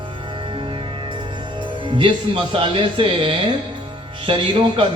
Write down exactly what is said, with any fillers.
जिस मसाले से शरीरों का